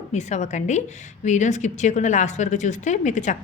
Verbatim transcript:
Miss అవ్వకండి. వీడియోని skip చేయకుండా లాస్ట్ వరకు చూస్తే మీకు చక్కగా